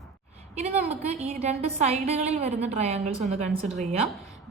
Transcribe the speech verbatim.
ഇനി നമുക്ക് ഈ രണ്ട് സൈഡുകളിൽ വരുന്ന ട്രയാങ്കിൾസ് ഒന്ന് കൺസിഡർ ചെയ്യാം.